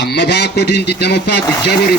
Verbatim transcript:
amma baakkotiin digdamaffaa guyyaa borii